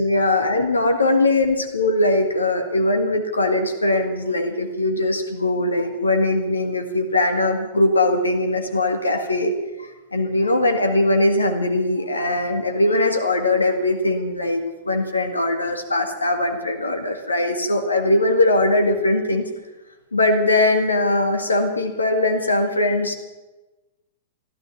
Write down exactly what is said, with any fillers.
Yeah, and not only in school, like uh, even with college friends, like if you just go like one evening, if you plan a group outing in a small cafe, and you know when everyone is hungry and everyone has ordered everything, like one friend orders pasta, one friend orders fries, so everyone will order different things. But then uh, some people and some friends